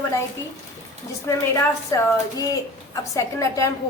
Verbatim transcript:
बनाई थी जिसमें मेरा ये अब सेकंड अटैम्प्ट